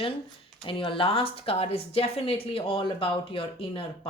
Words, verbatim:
And your last card is definitely all about your inner